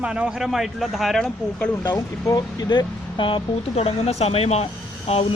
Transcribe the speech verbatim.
മനോഹരമായിട്ടുള്ള ധാരാളം പൂക്കൾ ഉണ്ടാവും. ഇപ്പോൾ ഇത് പൂത്തു തുടങ്ങുന്ന സമയമാവുന്നു.